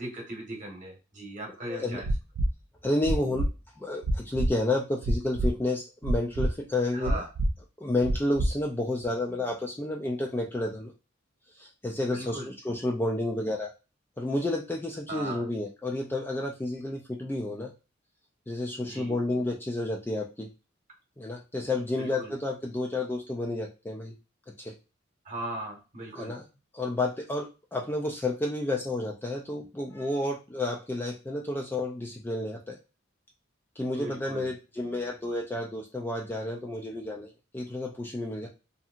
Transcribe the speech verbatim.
एक गतिविधि करने हैं। जी, आपका क्या अरे विचार है इस पर? अरे नहीं वो एक्चुअली क्या है ना आपका फिज़िकल फ़िटनेस मेंटल फि अ, ये ना हाँ, मेंटल उससे ना बहुत ज़्यादा मतलब आपस में ना इंटरकनेक्टेड है दोनों। जैसे अगर सोशल बिल्कुल। सोशल बॉन्डिंग वगैरह और मुझे लगता है कि ये सब चीज़ें हाँ, ज़रूरी हैं और ये तब अगर आप फिज़िकली फिट भी हो ना, जैसे सोशल जी, बॉन्डिंग भी अच्छे से हो जाती है आपकी, है ना? जैसे आप जिम जाते बिल्कुल। हो तो आपके दो चार दोस्त तो बन ही जाते हैं भाई, अच्छे, हाँ, है ना? बिल्कुल। और बातें और अपना वो सर्कल भी वैसा हो जाता है तो वो वो और आपकी लाइफ़ में ना थोड़ा-सा और डिसिप्लिन ले आता है, कि मुझे पता है बिल्कुल। मेरे जिम में यार दो या चार दोस्त हैं, वो आज जा रहे हैं तो मुझे भी जाना ही है। एक थोड़ा-सा पुश भी मिल जाता है।